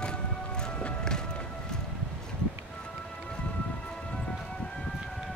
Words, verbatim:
(no speech)